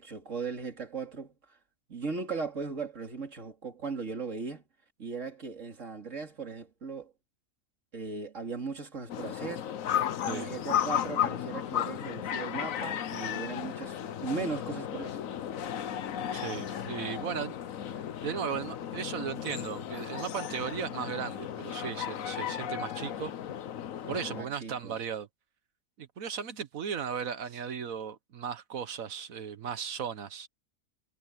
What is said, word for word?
chocó del G T A cuatro. Yo nunca la pude jugar, pero sí me chocó cuando yo lo veía. Y era que en San Andreas, por ejemplo, eh, había muchas cosas por hacer. En el G T A cuatro pareciera que hubiera reducido el mapa y hubiera muchas menos cosas por hacer. Sí, y bueno, de nuevo, el, eso lo entiendo. El, el mapa en teoría es más grande, pero sí, se, se siente más chico. Por eso, porque no es tan variado. Y curiosamente pudieron haber añadido más cosas, eh, más zonas.